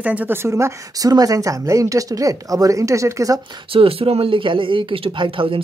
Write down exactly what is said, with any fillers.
चाहिन्छ त सुरुमा सुरुमा चाहिन्छ हामीलाई इन्ट्रेस्ट रेट। अब इन्ट्रेस्ट रेट के छ, सो सुरुमा मैले लेखिहालेँ एक इज टू फाइभ थाउजन्ड